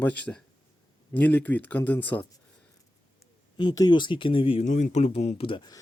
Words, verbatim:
Бачите? Не ліквід, конденсат. Ну ти його скільки не вію, ну він по-любому буде.